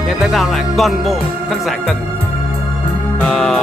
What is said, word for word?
để ta đào lại toàn bộ các giải tần uh,